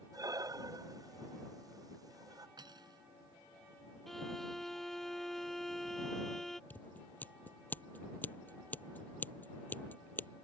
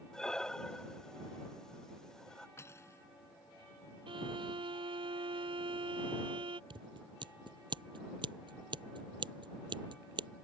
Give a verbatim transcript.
(no speech)